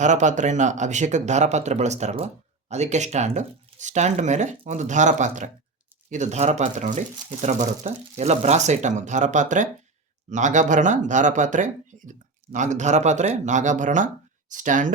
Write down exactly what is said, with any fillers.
ಧಾರಪಾತ್ರೆಯನ್ನು ಅಭಿಷೇಕಕ್ಕೆ ಧಾರಪಾತ್ರೆ ಬಳಸ್ತಾರಲ್ವ, ಅದಕ್ಕೆ stand. Stand ಮೇಲೆ ಒಂದು ಧಾರಪಾತ್ರೆ, ಇದು ಧಾರಪಾತ್ರೆ ನೋಡಿ ಈ ಥರ ಬರುತ್ತೆ. ಎಲ್ಲ ಬ್ರಾಸ್ ಐಟಮು. ಧಾರಪಾತ್ರೆ, ನಾಗಾಭರಣ, ಧಾರಪಾತ್ರೆ, ಇದು ನಾಗ ಧಾರಪಾತ್ರೆ, ನಾಗಾಭರಣ, ಸ್ಟ್ಯಾಂಡ್,